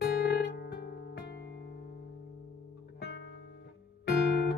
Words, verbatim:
(no speech)